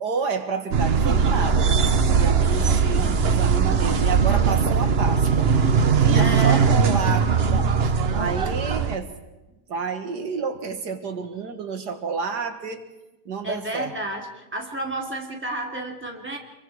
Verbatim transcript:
Ou é para ficar informado. E a gente, e agora passou a Páscoa. Tinha chocolate. Aí, aí enlouqueceu todo mundo no chocolate. Não é verdade. As promoções que estavam tendo também,